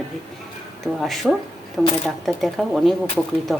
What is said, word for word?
তো আসো তোমরা ডাক্তার দেখাও, অনেক উপকৃত।